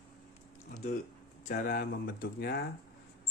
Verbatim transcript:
Untuk cara membentuknya,